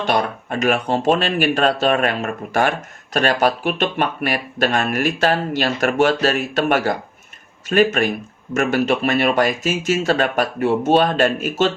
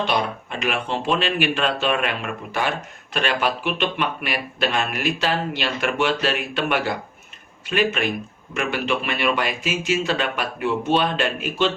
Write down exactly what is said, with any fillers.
Rotor adalah komponen generator yang berputar. Terdapat kutub magnet dengan lilitan yang terbuat dari tembaga. Slip ring berbentuk menyerupai cincin, terdapat dua buah dan ikut